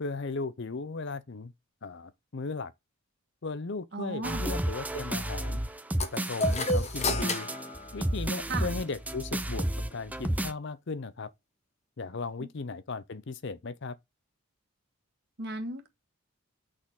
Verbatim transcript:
พื่อให้ลูกหิวเวลาถึงเอ่อมื้อหลักส่วนลูกอ๋อช่วยเลือกหรือว่าเตรียมอาหารกระโตงให้เขากินฟรีวิธีเนี้ยค่ะช่วยให้เด็กรู้สึกบวกกับการกินข้าวมากขึ้นนะครับอยากลองวิธีไหนก่อนเป็นพิเศษไหมครับงั้น